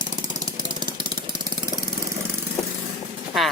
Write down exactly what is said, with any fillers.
ค่ะ